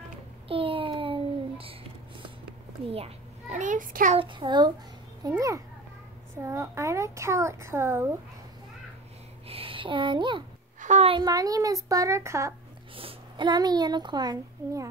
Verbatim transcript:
And yeah, my name's Calico, and yeah, so I'm a Calico, and yeah. Hi, my name is Buttercup, and I'm a unicorn, and yeah.